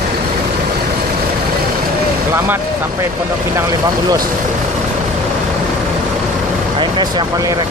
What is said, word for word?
Selamat sampai Pondok Pinang Lebak Bulus. H M S yang paling